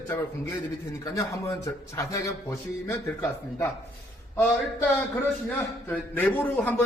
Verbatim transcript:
짝을 공개해 드릴 테니까요. 한번 자세하게 보시면 될 것 같습니다. 어, 일단 그러시면 내부로 한번